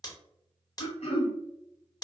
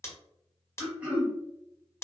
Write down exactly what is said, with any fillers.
(no speech)